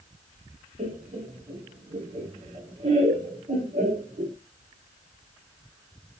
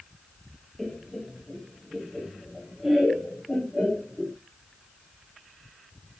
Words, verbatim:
(no speech)